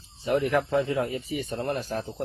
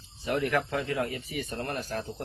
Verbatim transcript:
สวัสดีครับพ่อพี่น้องเอฟซีสารวัตรสาทุกคน